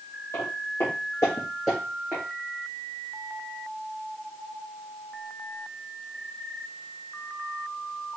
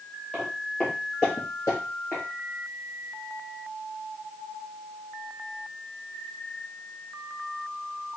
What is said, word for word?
(no speech)